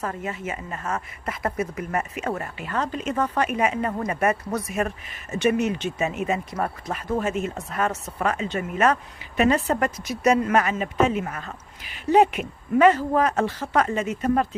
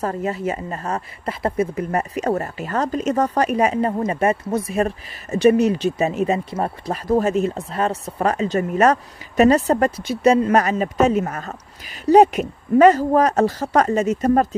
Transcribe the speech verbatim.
هي أنها تحتفظ بالماء في أوراقها، بالإضافة إلى أنه نبات مزهر جميل جدا. إذا كما تلاحظوا هذه الأزهار الصفراء الجميلة تناسبت جدا مع النبتة اللي معها. لكن ما هو الخطأ الذي تم ارتكابه